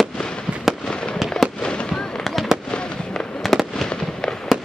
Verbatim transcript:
(no speech)